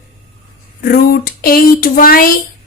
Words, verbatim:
root eight y